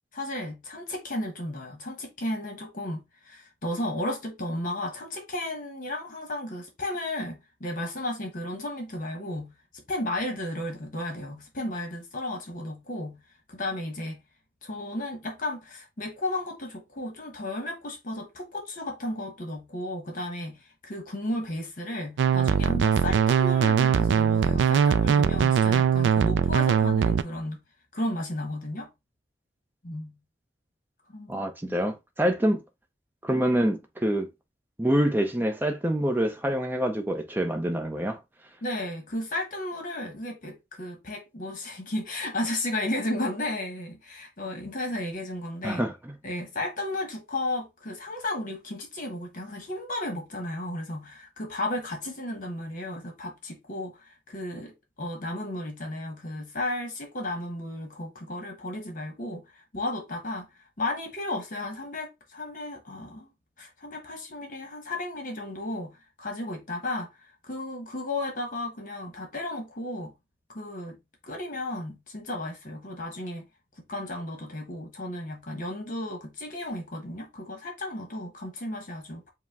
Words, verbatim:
사실 참치캔을 좀 넣어요. 참치캔을 조금 넣어서 어렸을 때부터 엄마가 참치캔이랑 항상 그 스팸을 네 말씀하신 그 런천미트 말고 스팸 마일드를 넣어야 돼요. 스팸 마일드 썰어가지고 넣고 그 다음에 이제 저는 약간 매콤한 것도 좋고 좀 덜 맵고 싶어서 풋고추 같은 것도 넣고 그 다음에 그 국물 베이스를 나중에 한번 쌀국물을 해서 넣어요. 쌀국물 넣으면 진짜 약간 그 노포에서 파는 그런 그런 맛이 나거든요. 음, 그런 거. 아, 진짜요? 쌀뜨, 그러면은 그 물 대신에 쌀뜨물을 활용해가지고 애초에 만든다는 거예요? 네, 그 쌀뜨물을 그게 백, 그 백 뭐시기 아저씨가 얘기해 준 건데 어, 인터넷에서 얘기해 준 건데 네, 쌀뜨물 두 컵 그 항상 우리 김치찌개 먹을 때 항상 흰밥에 먹잖아요. 그래서 그 밥을 같이 짓는단 말이에요. 그래서 밥 짓고 그 어, 남은 물 있잖아요. 그 쌀 씻고 남은 물 그, 그거를 버리지 말고 모아뒀다가 많이 필요 없어요. 한 삼백, 삼백, 어, 삼백팔십 밀리리터, 한 사백 밀리리터 정도 가지고 있다가 그, 그거에다가 그냥 다 때려놓고 그 끓이면 진짜 맛있어요. 그리고 나중에 국간장 넣어도 되고 저는 약간 연두 그 찌개용 있거든요. 그거 살짝 넣어도 감칠맛이 아주